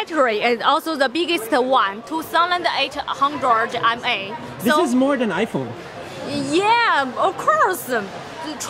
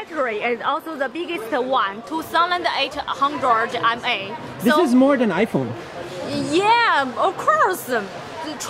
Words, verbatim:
Battery is also the biggest one, two thousand eight hundred milliamp hours. This so, is more than iPhone. Yeah, of course.